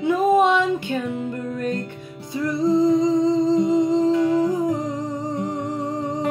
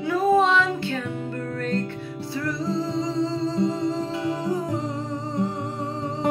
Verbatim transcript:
no one can break through.